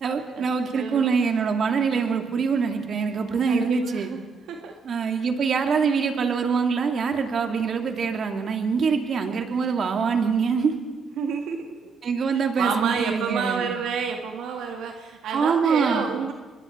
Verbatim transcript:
நவ நமக்கு இருக்கும்ல என்னோட மனநிலை உங்களுக்கு புரியும்னு நெனைக்கிறேன். எனக்கு அப்படிதான் இருந்துச்சு. கண்டிப்பா. அ இப்ப யாராவது வீடியோ கால்ல வருவாங்களா? யார் இருக்கா? அப்படிங்கிற அளவுக்கு தேடுறாங்க. நான் இங்க இருக்கேன். அங்க இருக்கும்போது வா வான்னீங்க. இங்க வந்தா பேச ஆமா. மாட்டேங்கிறீங்க. எப்பமா வருவ? எப்பமா வருவ? அதாவது ஆமா. உங்க